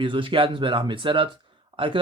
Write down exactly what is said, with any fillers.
Hoş geldiniz, ben Ahmet Serhat. Arkadaşlar